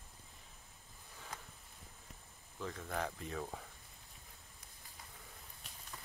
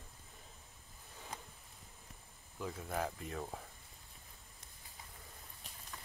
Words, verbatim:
Look at that beaut.